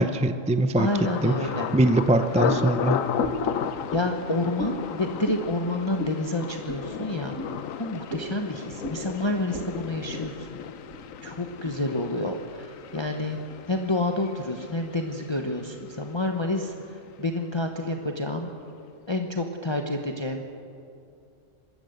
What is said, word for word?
tercih ettiğimi fark Aynen. ettim Milli Park'tan sonra. Ya orman ve direkt ormandan denize açılıyorsun ya. Bu muhteşem bir his. Mesela Marmaris'te bunu yaşıyorsun. Çok güzel oluyor. Yani hem doğada oturuyorsun hem denizi görüyorsun. Mesela Marmaris benim tatil yapacağım, en çok tercih edeceğim